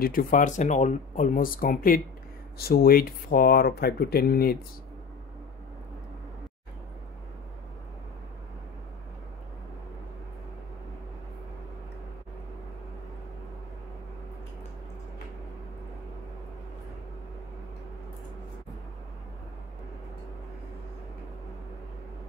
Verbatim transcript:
YouTube version all almost complete, so wait for five to ten minutes.